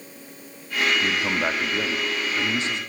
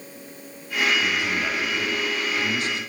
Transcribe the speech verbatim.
He'd come back again, and Missus